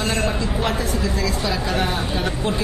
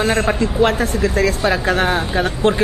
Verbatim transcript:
Van a repartir cuántas secretarías para cada, cada porque